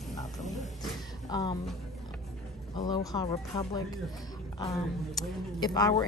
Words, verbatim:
nothing. Um, Aloha Republic. Um, if I were